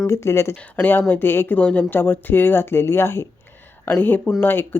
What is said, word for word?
घेतलेली आहे आणि यामध्ये एक दोन चमचाभर तीळ घातलेली आहे आणि हे पुन्हा एक